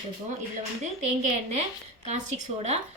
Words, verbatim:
இருக்கும். இதில் வந்து தேங்காய் எண்ணெய், காஸ்டிக் சோடா,